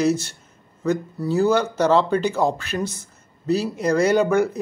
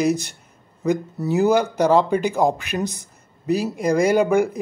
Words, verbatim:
stage with newer therapeutic options being available